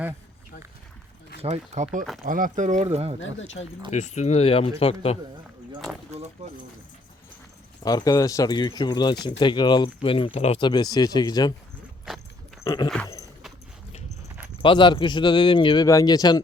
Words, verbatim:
He. Çay. Çay kapı anahtarı orada. Evet. Nerede çay bilmiyorum. Üstünde ya mutfakta. Ya. Yanındaki dolap var ya orada. Arkadaşlar yükü buradan şimdi tekrar alıp benim tarafta besiye çekeceğim. Pazar kuşu da dediğim gibi ben geçen